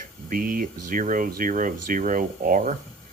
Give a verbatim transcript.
B zero zero zero R.